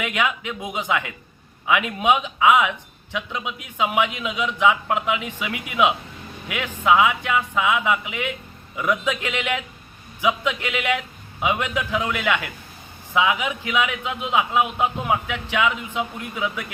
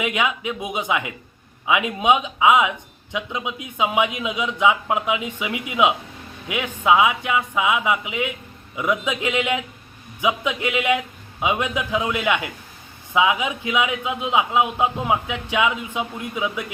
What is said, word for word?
घ्या ते बोगस आहेत। आणि मग आज छत्रपती संभाजीनगर जात पडताळणी समितीनं हे सहाच्या सहा दाखले रद्द केलेले आहेत, जप्त केलेले आहेत, अवैध ठरवलेले आहेत। सागर खिलारेचा जो दाखला होता तो मागच्या चार दिवसापूर्वी रद्द